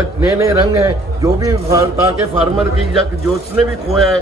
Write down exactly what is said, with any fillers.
नए नए रंग हैं, जो भी ताकि फार्मर की जो उसने भी खोया है